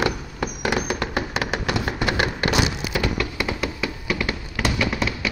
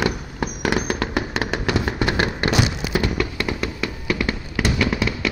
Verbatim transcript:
(no speech)